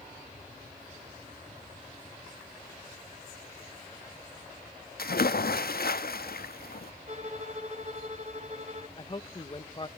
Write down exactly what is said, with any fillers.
I hope he went past